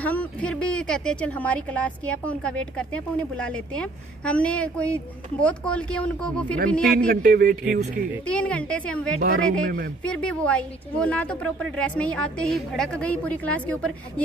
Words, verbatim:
हम फिर भी कहते हैं चल हमारी क्लास की आप उनका वेट करते हैं, उन्हें बुला लेते हैं। हमने कोई बहुत कॉल किया उनको, वो फिर भी नहीं आती। तीन घंटे वेट की उसकी, तीन घंटे से हम वेट कर रहे थे, फिर भी वो आई। वो ना तो प्रॉपर ड्रेस में ही, आते ही भड़क गई पूरी क्लास के ऊपर।